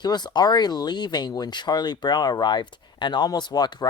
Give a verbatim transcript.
He was already leaving when Charlie Brown arrived and almost walked right